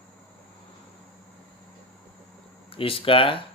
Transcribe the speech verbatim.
इसका